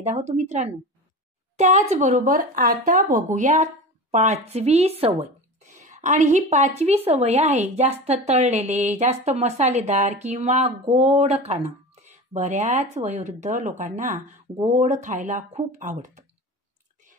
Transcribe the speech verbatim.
फायदा होतो मित्रांनो। त्याचबरोबर आता बघूयात पाचवी सवय, आणि ही पाचवी सवय आहे जास्त तळलेले, जास्त मसालेदार किंवा गोड खाणं। बऱ्याच वयोवृद्ध लोकांना गोड खायला खूप आवडतं।